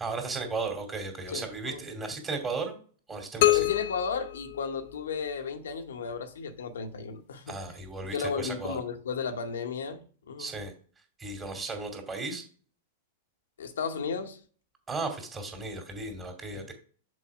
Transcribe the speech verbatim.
Ahora estás en Ecuador, ok, ok. O sea, Sí. viviste, ¿naciste en Ecuador o naciste en Nací en Brasil? Ecuador y cuando tuve veinte años me mudé a Brasil, ya tengo treinta y uno. Ah, y Y volviste ahora después a volví como Ecuador. después de la pandemia. Sí. Ujú. ¿Y conoces algún otro país? Estados Unidos. Ah, fuiste a Estados Unidos, qué lindo, ¿a qué, a qué?